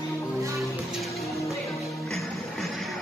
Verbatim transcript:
(no speech)